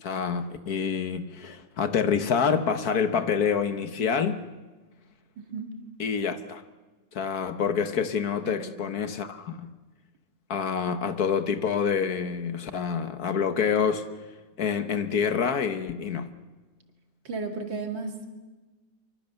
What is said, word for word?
sea, y aterrizar, pasar el papeleo inicial y ya está. O sea, porque es que si no te expones a, a, a todo tipo de, o sea, a bloqueos en, en tierra y, y no. Claro, porque además